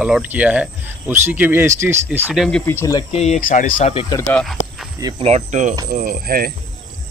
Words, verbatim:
Allot किया है, उसी के स्टेडियम के पीछे लग के ये एक साढ़े सात एकड़ का ये प्लॉट है।